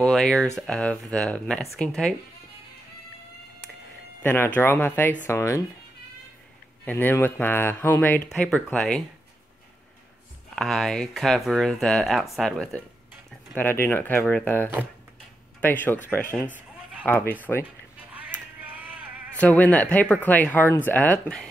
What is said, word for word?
layers of the masking tape. Then I draw my face on, and then with my homemade paper clay, I cover the outside with it. But I do not cover the facial expressions, obviously. So when that paper clay hardens up,